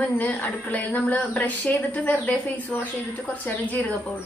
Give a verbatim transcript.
മുന്നേ അടുക്കളയിൽ നമ്മൾ ബ്രഷ് ചെയ്തിട്ട് വെറുതെ ഫേസ് വാഷ് ചെയ്തിട്ട് കുറച്ചു നേരം ജീരക പൗഡർ